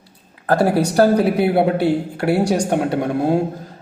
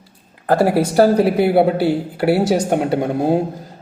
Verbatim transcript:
అతనికి ఇష్టాన్ని తెలిపేవి కాబట్టి ఇక్కడ ఏం చేస్తామంటే మనము